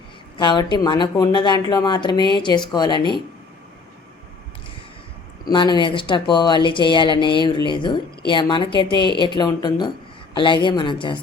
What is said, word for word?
కాబట్టి మనకు ఉన్న దాంట్లో మాత్రమే చేసుకోవాలని, మనం ఎక్స్ట్రా పోవాలి చేయాలని ఏమీ లేదు. మనకైతే ఎట్లా ఉంటుందో అలాగే మనం చేస్తాం.